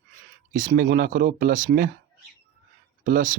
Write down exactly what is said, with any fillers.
इसमें गुना करो प्लस में, प्लस